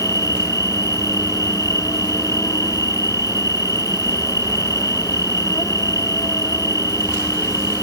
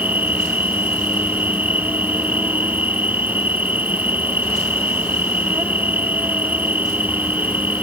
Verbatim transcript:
(no speech)